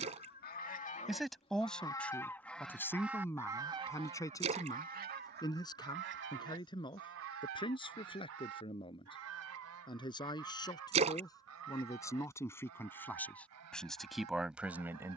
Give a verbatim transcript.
Is it also true that a single man penetrated to man in his camp and carried him off? The prince reflected for a moment, and his eyes shot forth one of its not infrequent flashes. To keep our imprisonment in